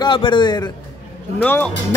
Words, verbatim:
va a perder. No.